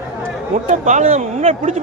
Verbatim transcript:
முட்டை பால் முன்னாடி பிடிச்சி